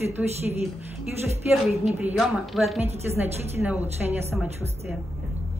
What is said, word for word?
цветущий вид. И уже в первые дни приема вы отметите значительное улучшение самочувствия.